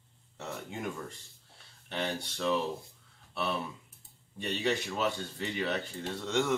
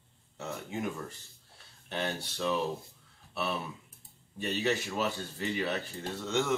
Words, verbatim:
uh, universe. And so, um, yeah, you guys should watch this video. Actually, there's, there's a